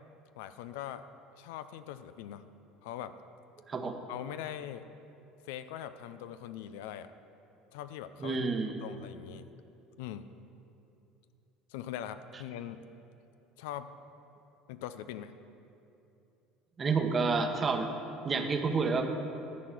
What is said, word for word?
หลายคนก็ชอบที่ตัวศิลปินเนาะเพราะแบบครับผมเขาไม่ได้เฟกก็แบบทำตัวเป็นคนดีหรืออะไรอ่ะชอบที่แบบเขาตรงอะไรอย่างนี้ อืมส่วนคนแดนล่ะครับคุณแดนชอบเป็นตัวศิลปินไหมอันนี้ผมก็ชอบนะอย่างที่คุณพูดเลยว่า